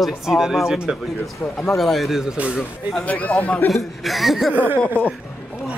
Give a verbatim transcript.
See, that is your type of girl. I'm not gonna lie, it is a type of girl. I like all my women.